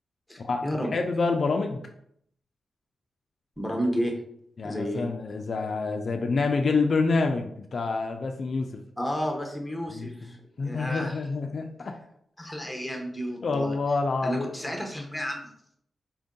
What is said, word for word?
يا راجل. بتحب بقى البرامج؟ برامج ايه؟ يعني زي ايه؟ مثلا زي, زي برنامج البرنامج بتاع باسم يوسف. اه باسم يوسف. ياه، احلى ايام دي والله. والله انا كنت العظيم. ساعتها في ثانويه عامه.